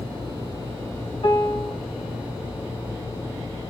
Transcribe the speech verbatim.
(no speech)